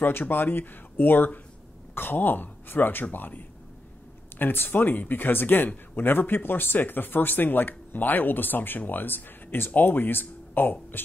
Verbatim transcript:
throughout your body or calm throughout your body. And it's funny because, again, whenever people are sick, the first thing, like my old assumption was, is always, oh,